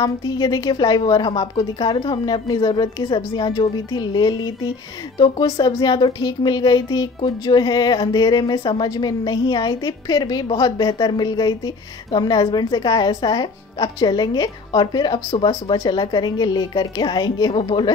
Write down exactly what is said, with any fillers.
काम थी। ये देखिए फ्लाईओवर हम आपको दिखा रहे, तो हमने अपनी ज़रूरत की सब्जियां जो भी थी ले ली थी। तो कुछ सब्जियां तो ठीक मिल गई थी, कुछ जो है अंधेरे में समझ में नहीं आई थी, फिर भी बहुत बेहतर मिल गई थी। तो हमने हस्बैंड से कहा ऐसा है अब चलेंगे और फिर अब सुबह सुबह चला करेंगे, लेकर के आएंगे। वो बोल रहे